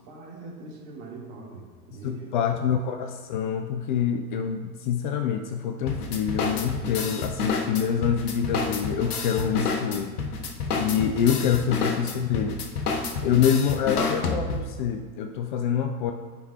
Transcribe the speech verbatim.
Faz a trilha mais Paulo. Isso parte do meu coração, porque eu, sinceramente, se eu for ter um filho, eu não quero, assim, os primeiros anos de vida dele, eu quero isso. E eu quero ser o professor dele. Eu mesmo, aí eu vou falar pra você, eu tô fazendo uma pós